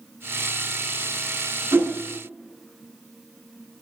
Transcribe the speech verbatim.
(no speech)